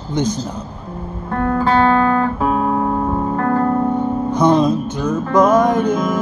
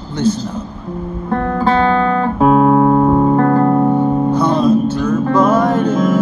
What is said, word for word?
Listen up. Hunter Biden.